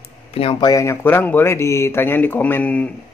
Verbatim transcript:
penyampaiannya kurang, boleh ditanyain di komen